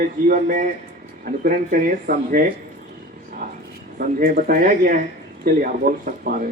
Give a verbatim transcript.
जीवन में अनुकरण करें, समझे समझे बताया गया है। चलिए आप बोल सकते हैं।